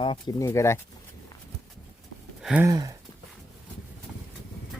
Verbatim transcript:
คลิปนี้ก็ได้